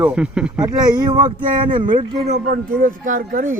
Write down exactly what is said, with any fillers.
એટલે એ વખતે એને મિલિટરીનો પણ તિરસ્કાર કરી